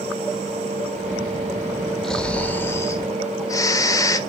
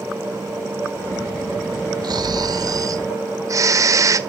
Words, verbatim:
(no speech)